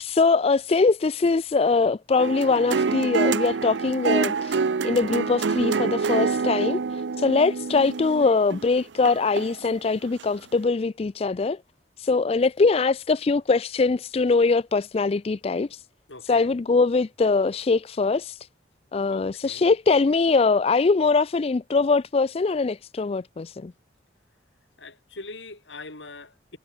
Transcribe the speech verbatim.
So, uh, since this is uh, probably one of the, uh, we are talking uh, in a group of three for the first time. So, let's try to uh, break our ice and try to be comfortable with each other. So, uh, let me ask a few questions to know your personality types. So, I Okay, would go with uh, Sheikh first. Uh, so, okay. Sheikh, tell me, uh, are you more of an introvert person or an extrovert person? Actually, I'm a